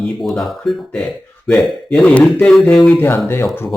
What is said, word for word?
이보다 클 때. 왜? 얘는 일 대 일 대응이 돼야 안 돼? 옆으로